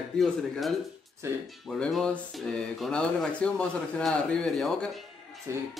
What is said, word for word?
Activos en el canal. Sí, volvemos eh, con una doble reacción. Vamos a reaccionar a River y a Boca. Sí,